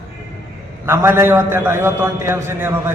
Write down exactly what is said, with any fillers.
ನಮ್ಮಲ್ಲಿ ಐವತ್ತೆಂಟು ಐವತ್ತೊಂದು ಟಿ ಎಮ್ ಸಿ ನೀರು